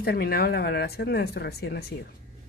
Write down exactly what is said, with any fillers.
terminado la valoración de nuestro recién nacido.